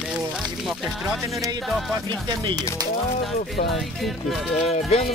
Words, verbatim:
O, i po këstrate në rejë do pas një të mijë. O, do fan, typisch.